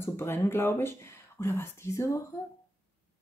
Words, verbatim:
zu brennen, glaube ich. Oder was diese Woche?